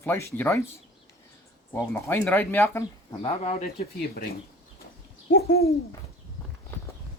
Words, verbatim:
Fleisch und Reis. Ich will noch ein reinmerken und dann werde ich das hier bringen. Wuhu!